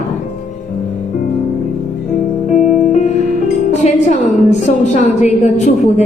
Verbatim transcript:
全场送上这个祝福的